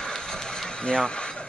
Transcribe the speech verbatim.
你好。